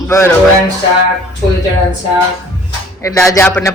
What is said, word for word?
બરોબર શાક ફૂલચણાનું શાક એટલે આજે આપણને